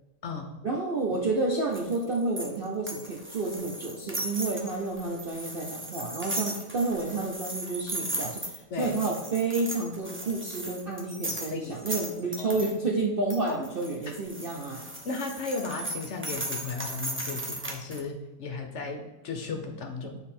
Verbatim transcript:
嗯，然后我觉得像你说邓慧文他为什么可以做这么久，是因为他用他的专业在讲话，然后像邓慧文他的专业就是心理疗程，所以他有非常多的故事跟案例可以分享。那个吕秋远最近崩坏的吕秋远也是一样啊。那他他有把他形象给补回来了吗？这次还是也还在就修补当中？